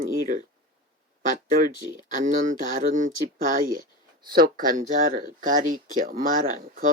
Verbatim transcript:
이를 받들지 않는 다른 지파에 속한 자를 가리켜 말한 것